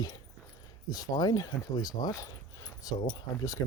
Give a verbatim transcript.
is fine until he's not. So I'm just going